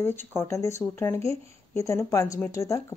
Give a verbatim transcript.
ਵਿੱਚ ਕਾਟਨ ਦੇ ਸੂਟ ਰਹਿਣਗੇ। ਇਹ ਤੁਹਾਨੂੰ पाँच मीटर ਦਾ